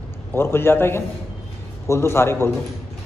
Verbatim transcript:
और खुल जाता है क्या? खोल दो, सारे खोल दो।